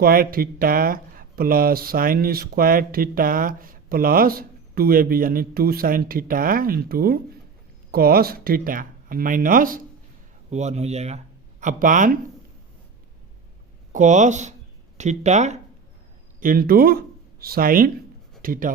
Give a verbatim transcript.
square theta plus sine square theta plus two A B यानी to sine theta into cos theta minus one हो जाएगा अपान cos theta into sine theta